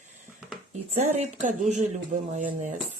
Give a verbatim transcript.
І ця рибка дуже любить майонез.